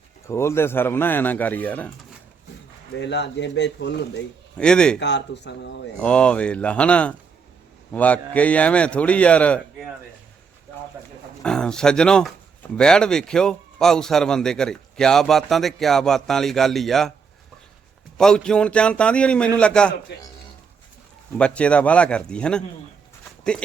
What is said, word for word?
ਖੋਲ ਦੇ ਸਰਵ ਨਾ ਐ ਨਾ ਕਰ ਯਾਰ ਵੇਲਾ ਜੇਬੇ ਫੁੱਲ ਹੁੰਦੇ ਇਹਦੇ ਕਾਰਤੂਸਾਂ ਨਾਲ ਹੋਇਆ ਓ ਵੇਲਾ ਹਨਾ ਵਾਕਈ ਐਵੇਂ ਥੋੜੀ ਯਾਰ ਸੱਜਣੋ ਬੈੜ ਵੇਖਿਓ ਭਾਊ ਸਰਵਨ ਦੇ ਘਰੇ ਕਿਆ ਬਾਤਾਂ ਤੇ ਕਿਆ ਬਾਤਾਂ ਵਾਲੀ ਗੱਲ ਹੀ ਆ ਭਾਊ ਚੂਣ ਚਾਣ ਤਾਂ ਦੀ ਨਹੀਂ ਮੈਨੂੰ ਲੱਗਾ ਬੱਚੇ ਦਾ ਬਾਹਲਾ ਕਰਦੀ ਹੈ ਨਾ